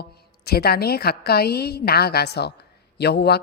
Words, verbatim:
제단에 가까이 나아가서 여호와